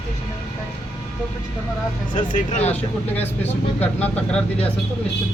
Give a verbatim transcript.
sir central कुठली काय specific घटना तक्रार दिली असेल तर निश्चित